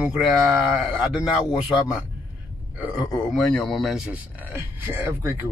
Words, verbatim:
Adena was ama. When your momentos.